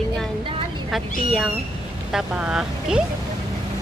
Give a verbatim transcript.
dengan hati yang tabah. Okay?